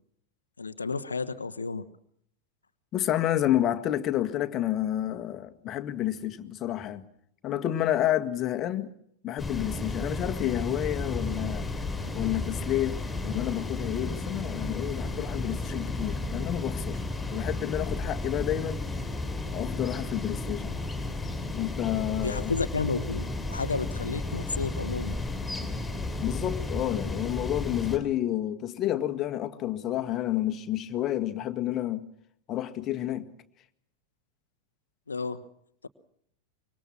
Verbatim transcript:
يعني تعمله في حياتك او في يومك؟ بص يا عم، انا زي ما بعت لك كده قلت لك انا بحب البلاي ستيشن بصراحه يعني. انا طول ما انا قاعد زهقان بحب البلاي ستيشن. انا مش عارف هي هوايه ولا ولا تسليه ولا انا باخدها ايه، بس انا يعني ايه بحب اروح على البلاي ستيشن كتير لان انا بخسر، وبحب ان انا اخد حقي بقى دايما، افضل اروح في البلاي ستيشن. انت بيحفزك يعني، وحاجه بتخليك مبسوط يعني. بالظبط اه، يعني هو الموضوع بالنسبه لي تسليه برضه يعني اكتر بصراحه. يعني انا مش مش هوايه، مش بحب ان انا اروح كتير هناك. اه.